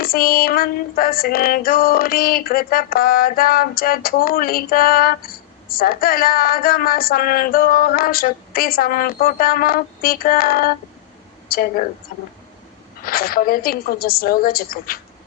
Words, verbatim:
सीमंत सिंदूरीकृत पादाब्ज धूलित सकलागम संदोह शक्ति संपुट मौक्तिक. చేయగలుగుతాను. చెప్పగలిగితే ఇంకొంచెం స్లోగా చెప్పండి.